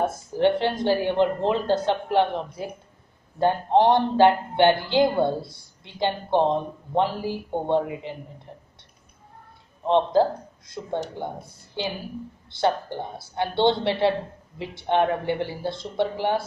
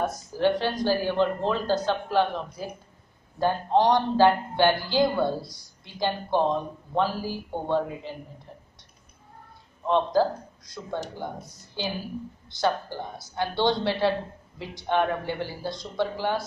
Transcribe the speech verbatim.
reference variable hold the subclass object, then on that variables we can call only overridden method of the superclass in subclass, and those methods which are available in the superclass